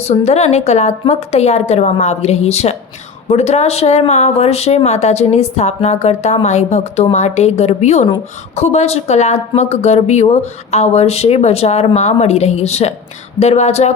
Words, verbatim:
સુંદર અને કલાત્મક તૈયાર કરવામાં આવી રહી છે। વડોદરા શહેરમાં આ વર્ષે માતાજીની સ્થાપના કરતા માઈ ભક્તો માટે ગરબીઓનું ખૂબ જ કલાત્મક ગરબીઓ આ વર્ષે બજારમાં મળી રહી છે। દરવાજા